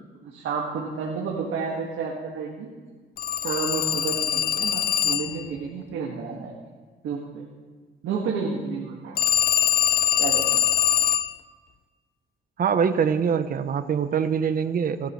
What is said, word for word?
शाम को निकलने को दोपहर में सैर कर रहेगी, शाम और सुबह निकलते हैं, घूमेंगे फिरेंगे, फिर अंदर आ जाएंगे धूप में, धूप में नहीं निकलेंगे। हाँ वही करेंगे और क्या, वहाँ पे होटल भी ले लेंगे और